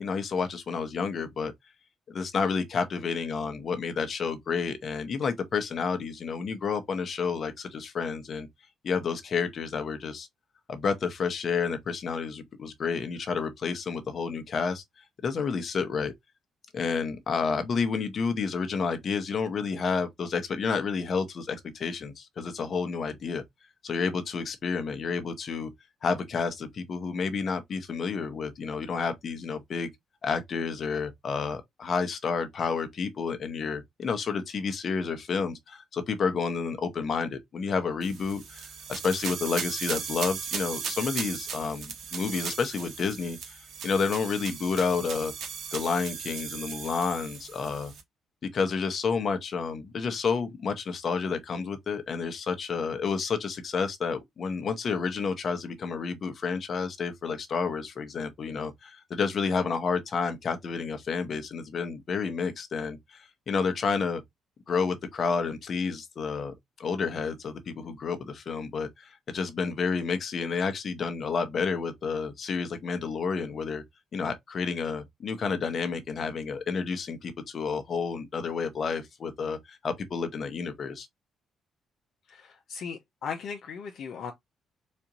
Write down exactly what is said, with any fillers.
You know, I used to watch this when I was younger, but it's not really captivating on what made that show great. And even like the personalities, you know, when you grow up on a show like such as Friends and you have those characters that were just a breath of fresh air and their personalities was great, and you try to replace them with a whole new cast, it doesn't really sit right. And uh, I believe when you do these original ideas, you don't really have those expect. You're not really held to those expectations because it's a whole new idea. So you're able to experiment. You're able to have a cast of people who maybe not be familiar with. You know, you don't have these you know big actors or uh, high starred, powered people in your you know sort of T V series or films. So people are going in open minded. When you have a reboot, especially with the legacy that's loved, you know, some of these um, movies, especially with Disney, you know, they don't really boot out. Uh, the Lion Kings and the Mulans, uh, because there's just so much, um, there's just so much nostalgia that comes with it, and there's such a, it was such a success that when once the original tries to become a reboot franchise, say for like Star Wars, for example, you know, they're just really having a hard time captivating a fan base, and it's been very mixed, and you know, they're trying to grow with the crowd and please the older heads of the people who grew up with the film, but it's just been very mixy, and they actually done a lot better with a series like Mandalorian, where they're you know creating a new kind of dynamic and having a, introducing people to a whole other way of life with uh, how people lived in that universe. See, I can agree with you on